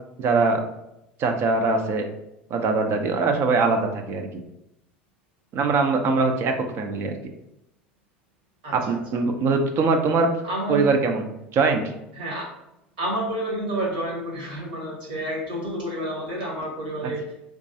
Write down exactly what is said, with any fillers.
যারা চাচারা আছে বা দাদা দাদি, ওরা সবাই আলাদা থাকে আর কি। আমরা আমরা আমরা হচ্ছে একক ফ্যামিলি আর কি। আচ্ছা আচ্ছা। আপ- তোমার তোমার আমার পরিবার কেমন? জয়েন্ট? হ্যাঁ, আ আমার পরিবার কিন্তু আবার জয়েন্ট পরিবার মানে হচ্ছে এক যৌথ পরিবার আমাদের। আমার পরিবারে আচ্ছা